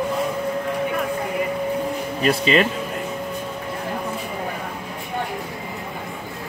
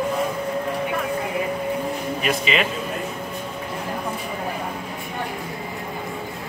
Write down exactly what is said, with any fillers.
You're scared?